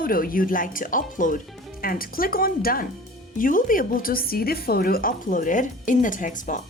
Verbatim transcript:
photo you'd like to upload and click on Done. You will be able to see the photo uploaded in the text box.